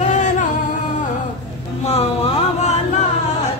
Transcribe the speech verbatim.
मावा वाला